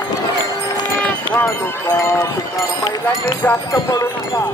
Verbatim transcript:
महिलांनी जास्त पडू नका.